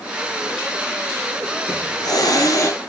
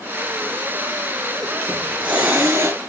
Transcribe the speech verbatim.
(no speech)